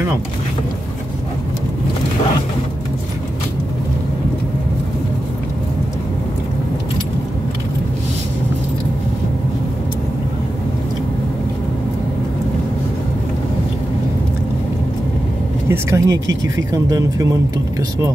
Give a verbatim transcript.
Não. Esse carrinho aqui que fica andando, filmando tudo, pessoal.